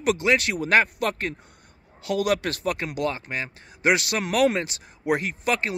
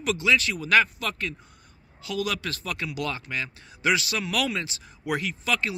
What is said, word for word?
McGlinchey will not fucking hold up his fucking block, man. There's some moments where he fucking